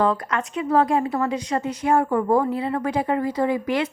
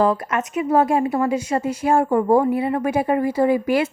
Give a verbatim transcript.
Blog. আজকের ব্লগে আমি তোমাদের সাথে শেয়ার করব নিরানব্বই টাকার ভিতরে বেস্ট